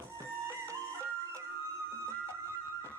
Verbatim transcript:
(no speech)